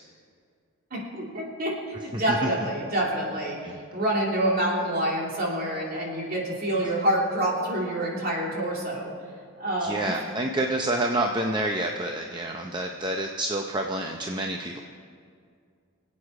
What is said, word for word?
Definitely, definitely. Run into a mountain lion somewhere and and you get to feel your heart drop through your entire torso. Um, Yeah, thank goodness I have not been there yet, but, uh, you know, that that is still prevalent to many people.